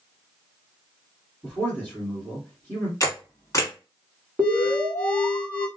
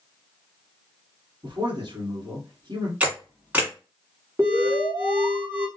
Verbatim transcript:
Before this removal, he rem